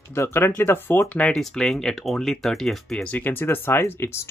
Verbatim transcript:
The currently the Fortnite is playing at only thirty F P S. You can see the size, it's